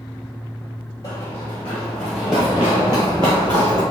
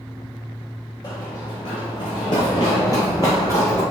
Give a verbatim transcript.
(no speech)